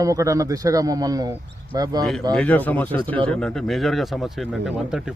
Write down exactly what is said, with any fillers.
ఒకటన్న దిశగా మమ్మల్ని మేజర్ సమస్య వచ్చేసి ఏంటంటే మేజర్ గా సమస్య ఏంటంటే వన్ థర్టీ